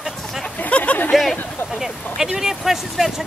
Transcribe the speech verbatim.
Okay. Okay. Anybody have questions about Chuck